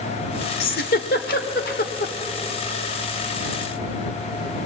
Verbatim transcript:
(no speech)